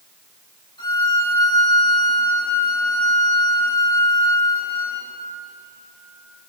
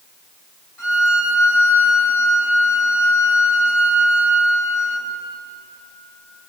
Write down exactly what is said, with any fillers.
(no speech)